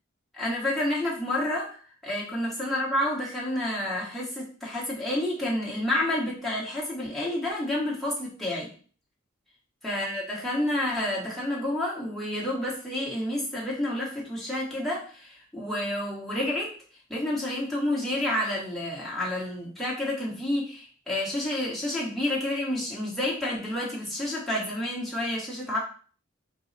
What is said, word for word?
أنا فاكرة إن إحنا في مرة آآ كنا في سنة رابعة ودخلنا حصة حاسب آلي، كان المعمل بتاع الحاسب الآلي ده جنب الفصل بتاعي، فدخلنا دخلنا جوّه ويا دوب بس إيه الميس سابتنا ولفِّت وشّها كده و ورجعت، لقيتنا مشغّلين توم وجيري على ال على البتاع كده، كان في آآ شاشة شاشة كبيرة كده، هي مش مش زي بتاعة دلوقتي، بس الشاشة بتاعة زمان شوية، شاشة ع